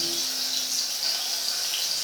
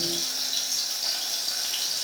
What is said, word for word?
(no speech)